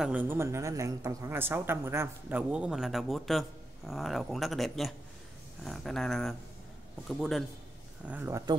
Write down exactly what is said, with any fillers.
Tầng lượng của mình nó nặng tầm khoảng là sáu trăm gam. Đầu búa của mình là đầu búa trơn. Đó, đầu cũng rất là đẹp nha. À, cái này là một cái búa đinh à, loại trung.